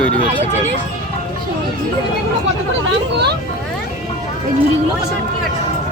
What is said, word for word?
তৈরি হচ্ছে। এই ঝুড়িগুলো